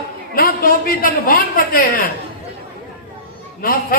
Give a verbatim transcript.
ना टोपी तनवान बचे हैं, ना